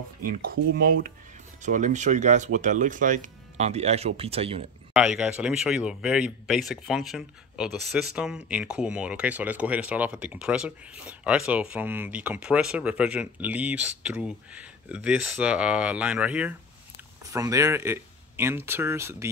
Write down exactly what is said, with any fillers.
in cool mode. So let me show you guys what that looks like on the actual pizza unit. All right, you guys, so let me show you the very basic function of the system in cool mode. Okay, so let's go ahead and start off at the compressor. All right, so from the compressor, refrigerant leaves through this uh, line right here. From there, it enters the